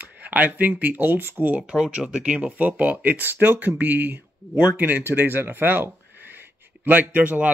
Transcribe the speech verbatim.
I think the old school approach of the game of football, it still can be working in today's N F L. Like, there's a lot